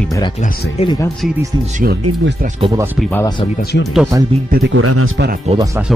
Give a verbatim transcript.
primera clase, elegancia y distinción en nuestras cómodas privadas habitaciones, totalmente decoradas para todas las